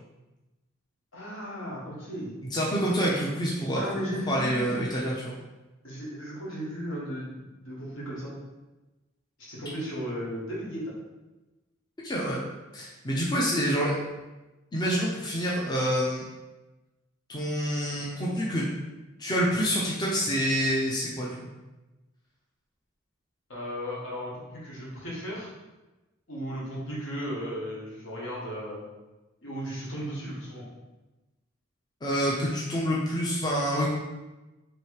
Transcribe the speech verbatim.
Ah, ok. C'est un peu comme ça avec le quiz pour, euh, Ouais, pour, ouais, j'ai pour vu. parler euh, italien, tu vois. J'ai- Je crois que j'ai vu un de, de contenu comme ça. J'étais tombé sur euh, David Guetta. Ok, ouais. Mais du coup, ouais, c'est genre, imaginons pour finir, euh, ton contenu que tu as le plus sur TikTok, c'est c'est quoi du coup? Euh, alors le contenu que je préfère ou le contenu que euh, je regarde euh, et où je tombe dessus le plus souvent. Euh, que tu tombes le plus, enfin, ouais,